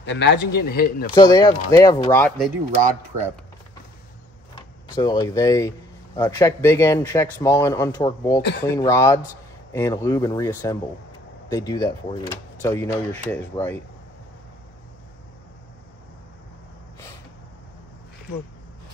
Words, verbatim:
Imagine getting hit in the. So they have lot. they have rod. They do rod prep. So like they uh, check big end, check small end, untorqued bolts, clean rods, and lube and reassemble. They do that for you, so you know your shit is right. Look.